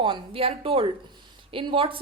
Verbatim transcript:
on, we are told in what